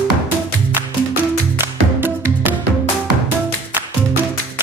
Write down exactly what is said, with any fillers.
(no speech)